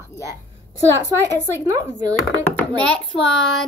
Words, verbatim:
Yeah. So that's why it's like not really pink, but like... Next one.